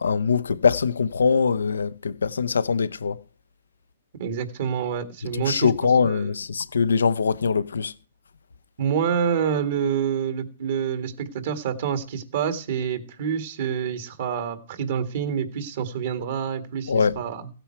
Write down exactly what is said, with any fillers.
un move que personne comprend, euh, que personne s'attendait, tu vois. Exactement, ouais. C'est- Des trucs Moi aussi, je pense. choquants, euh, c'est ce que les gens vont retenir le plus. Moins le, le, le- le spectateur s'attend à ce qui se passe et plus euh, il sera pris dans le film et plus il s'en souviendra et plus il Ouais. sera